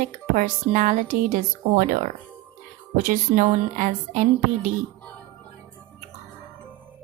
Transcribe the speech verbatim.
personality disorder, which is known as N P D.